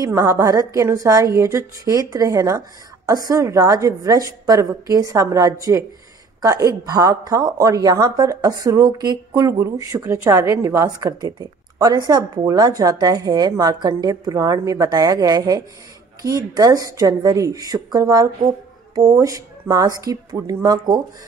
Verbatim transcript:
महाभारत के अनुसार ये जो क्षेत्र है ना, असुर राज वृष पर्व के साम्राज्य का एक भाग था और यहाँ पर असुरों के कुल गुरु शुक्राचार्य निवास करते थे। और ऐसा बोला जाता है, मार्कंडेय पुराण में बताया गया है कि दस जनवरी शुक्रवार को पोष मास की पूर्णिमा को